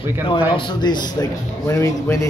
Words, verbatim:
We can no, and also this, like when we when they